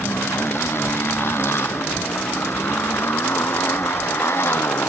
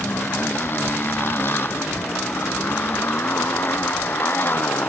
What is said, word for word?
(no speech)